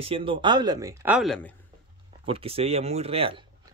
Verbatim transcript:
diciendo, háblame, háblame, porque se veía muy real.